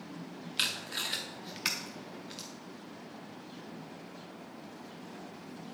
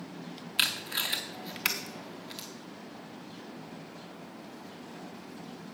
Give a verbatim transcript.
(no speech)